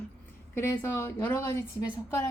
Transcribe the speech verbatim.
그래서 여러 가지 집에 젓가락